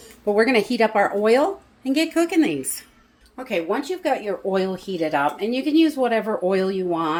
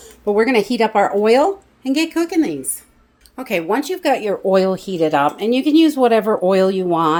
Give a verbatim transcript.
But we're going to heat up our oil and get cooking these. Okay, once you've got your oil heated up, and you can use whatever oil you want.